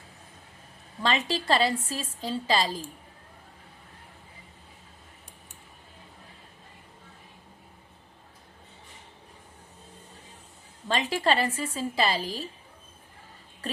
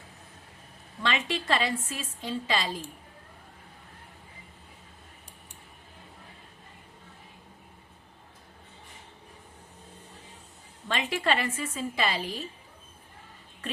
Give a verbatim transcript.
Multi-currencies in Tally. Multi-currencies in Tally